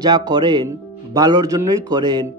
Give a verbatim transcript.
যা করেন ভালোর জন্যই করেন।